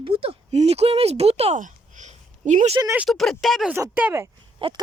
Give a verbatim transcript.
Буто? Никой не ме избута. Имаше нещо пред тебе, за тебе.